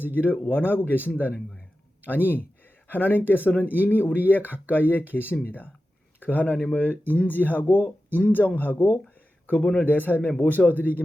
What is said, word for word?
지기를 원하고 계신다는 거예요. 아니, 하나님께서는 이미 우리의 가까이에 계십니다. 그 하나님을 인지하고 인정하고 그분을 내 삶에 모셔드리기